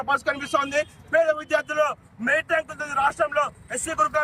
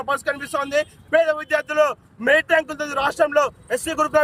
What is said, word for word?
పరిష్కరిస్తోంది. పేద విద్యార్థులు మెరిట్ ర్యాంకులతో రాష్ట్రంలో ఎస్సీ గురుకుల